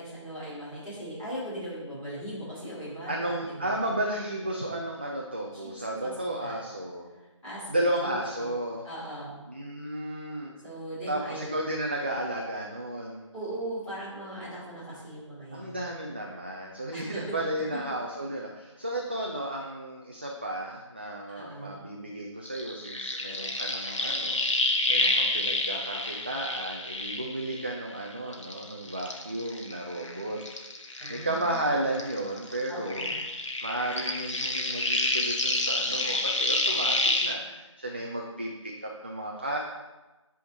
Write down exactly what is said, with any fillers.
Sa gawaing bahay kasi ayaw ko din naman mabalahibo kasi may bata, Anong 'di ah, ba? mabalahibo so anong ano 'to, pusa ba Chismosa 'to, o kasi. aso? Aso, Dalawang aso. oo. Hmm, So, 'di ba tapos ayaw ikaw din ang nag-aalaga nun? Oo, parang mga anak ko na kasi yung mga Ang 'yan. dami naman. So, yun pala yun ang household niyo 'no. So ito 'no, ang isa pa na Oo. mabibigay ko sa'yo since meron ka namang ano, meron kang pinagkakakitaan, eh di bumili ka nung ano 'no, nung vacuum na robot. May Ah. kamahalan yun, pero Oo. maaaring hindi maging solusyon sa ano mo kasi automatic na. Siya na yung magpi-pick up ng mga ka